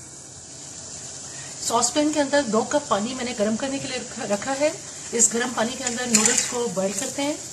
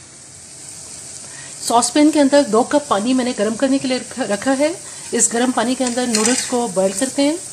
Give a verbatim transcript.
Saucepan के अंदर दो कप पानी मैंने गर्म करने के लिए रखा है। इस गर्म पानी के अंदर नूडल्स को बॉईल करते हैं।